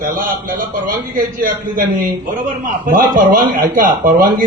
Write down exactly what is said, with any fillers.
त्याला आपल्याला परवानगी घ्यायची आहे आपली त्यांनी बरोबर मग परवानगी ऐका परवानगी